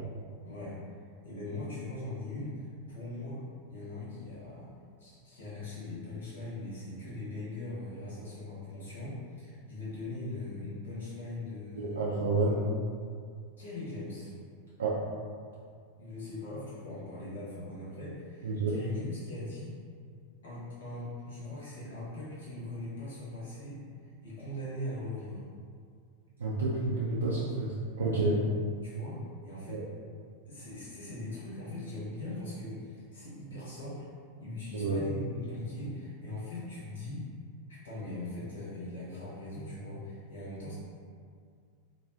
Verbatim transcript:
Ouais. Et ben moi, tu vois, j'en ai une. Pour moi, il y en a un qui a, qui, qui a lâché des punchlines, mais c'est que des bangers euh, grâce à son rap conscient. Je vais te donner une, une punchline de Et Alpha One. Kerry James. Ah, Mais c'est pas grave, tu pourras me parler d'Alpha One après. ok. Kerry James qui a dit, un, un- je crois que c'est un peuple qui ne connaît pas son passé est condamné à le revivre. Un peuple ne connaît pas son passé. Ok. Tu vois? Et en fait, c'est c'est c'est des trucs en fait que j'aime bien parce que c'est hyper simple, il utilise pas Ouais. des mots compliqués et en fait tu te dis putain mais en fait euh, il a grave raison tu vois et en même temps